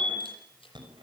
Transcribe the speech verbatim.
(no speech)